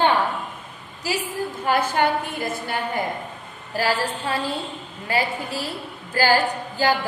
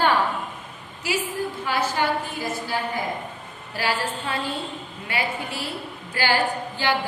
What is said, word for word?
किस भाषा की रचना है? राजस्थानी, मैथिली, ब्रज या